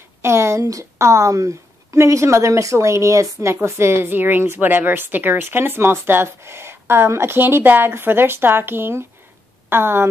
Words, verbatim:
and um, maybe some other miscellaneous necklaces, earrings, whatever, stickers, kind of small stuff. Um, a candy bag for their stocking. Um,